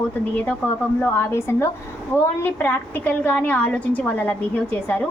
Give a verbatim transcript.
అవుతుంది. ఏదో కోపంలో ఆవేశంలో ఓన్లీ ప్రాక్టికల్గానే ఆలోచించి వాళ్ళు అలా బిహేవ్ చేశారు.